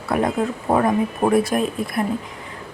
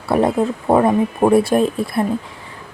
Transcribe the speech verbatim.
ধাক্কা লাগার পর আমি পড়ে যাই এখানে।